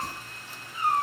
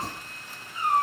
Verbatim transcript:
(no speech)